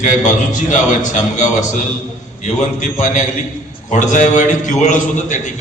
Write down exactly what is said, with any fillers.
काय बाजूची गाव आहेत, शामगाव असेल, येवंती पाणी, अगदी खोडजायवाडी, किवळ सुद्धा त्या ठिकाणी